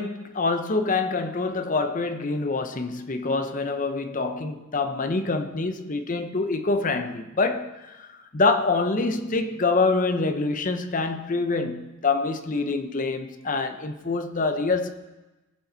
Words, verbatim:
also can control the corporate greenwashings, because whenever we talking, the money companies pretend to eco-friendly, but the only strict government regulations can prevent the misleading claims and enforce the real